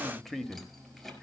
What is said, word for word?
treated.